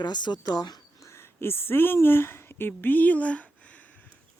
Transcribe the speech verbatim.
Красота. І синє, і біле.